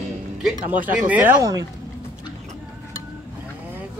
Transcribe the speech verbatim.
Que? Pra mostrar que você é homem.